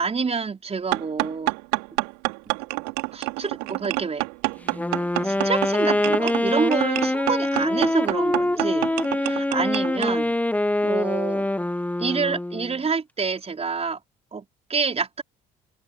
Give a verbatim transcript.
아니면 제가 뭐 스트레 뭔가 이렇게 왜 스트레칭 같은 거 이런 걸 충분히 안 해서 그런 건지 아니면 뭐 일을 일을 할 때 제가 어깨에 약간